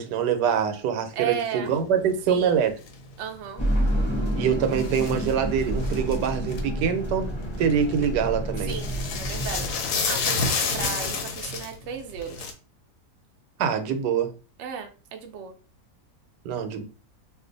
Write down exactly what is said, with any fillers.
não levar a churrasqueira é, de fogão, vai ter que sim. ser uma elétrica. Uhum. E eu também tenho uma geladeira, um frigobarzinho pequeno, então teria que ligar lá também. Sim, é verdade. Ah, pra ir pra piscina é três euros. Ah, de boa. É, é de boa. Não, de...